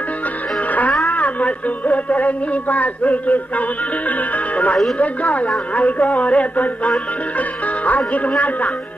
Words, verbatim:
Ah, mas tu gotta me pass the sound. Come on, eat a dollar, I got it, but I get my